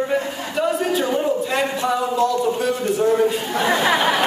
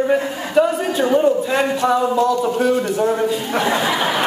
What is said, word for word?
Doesn't your little ten pound malt of poo deserve it?